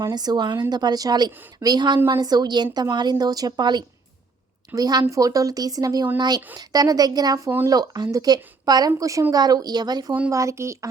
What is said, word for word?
మనసు ఆనందపరచాలి. విహాన్ మనసు ఎంత మారిందో చెప్పాలి. విహాన్ ఫోటోలు తీసినవి ఉన్నాయి తన దగ్గర ఫోన్లో. అందుకే పరంకుశం గారు ఎవరి ఫోన్ వారికి